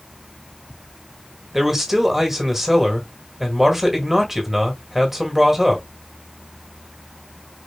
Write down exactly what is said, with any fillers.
There was still ice in the cellar, and Marfa Ignatyevna had some brought up.